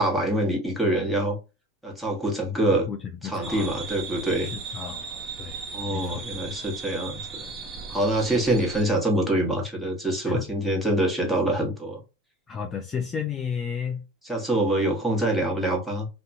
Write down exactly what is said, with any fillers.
大吧，因为你一个人要呃照顾整个照顾整个场地，场地嘛，对不对？是啊，对，没哦，错。原来是这样子。好的，谢谢你分享这么多羽毛球的知识，我今天真的学到了很多。好的，谢谢你，下次我们有空再聊聊吧。